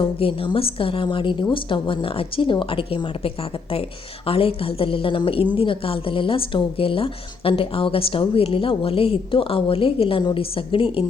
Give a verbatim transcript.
ಸ್ಟವ್ಗೆ ನಮಸ್ಕಾರ ಮಾಡಿ ನೀವು ಸ್ಟವನ್ನು ಹಚ್ಚಿ ನೀವು ಅಡುಗೆ ಮಾಡಬೇಕಾಗತ್ತೆ. ಹಳೆ ಕಾಲದಲ್ಲೆಲ್ಲ ನಮ್ಮ ಇಂದಿನ ಕಾಲದಲ್ಲೆಲ್ಲ ಸ್ಟವ್ಗೆಲ್ಲ ಅಂದರೆ ಆವಾಗ ಸ್ಟವ್ ಇರಲಿಲ್ಲ, ಒಲೆ ಇತ್ತು. ಆ ಒಲೆಗೆಲ್ಲ ನೋಡಿ ಸಗಣಿಯಿಂದ